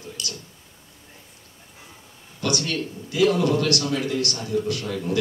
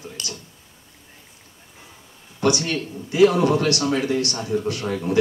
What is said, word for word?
रहेछ। पछि त्यही अनुभवलाई समेट्दै साथीहरूको सहयोग हुँदै